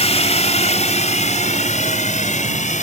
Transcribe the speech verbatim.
(no speech)